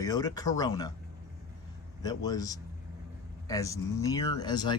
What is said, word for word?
Toyota Corona that was as near as I